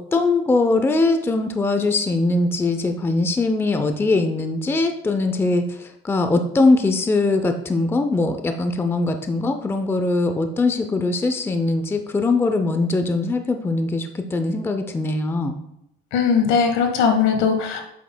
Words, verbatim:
어떤 거를 좀 도와줄 수 있는지, 제 관심이 어디에 있는지, 또는 제가 어떤 기술 같은 거, 뭐 약간 경험 같은 거, 그런 거를 어떤 식으로 쓸 수 있는지, 그런 거를 먼저 좀 살펴보는 게 좋겠다는 생각이 드네요. 음 네 그렇죠. 아무래도